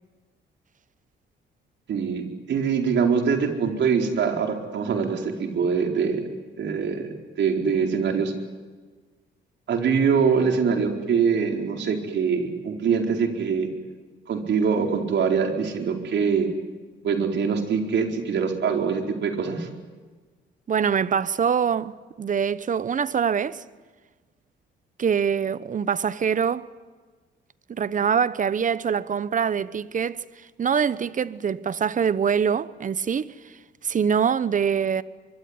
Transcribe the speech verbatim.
Sí, y di- digamos desde el punto de vista, ahora que estamos hablando de este tipo de, de, eh, de- de escenarios, ¿has vivido el escenario que, no sé, que un cliente se queje contigo o con tu área diciendo que pues no tiene los tickets y que ya los pagó, ese tipo de cosas? Bueno, me pasó, de hecho, una sola vez que un pasajero reclamaba que había hecho la compra de tickets, no del ticket del pasaje de vuelo en sí, sino de